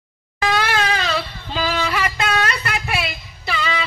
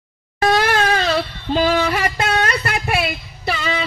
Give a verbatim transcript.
मोहत साथे तो